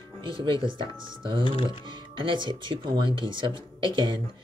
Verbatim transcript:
make a regular stat, stowaway, and let's hit two point one K subs again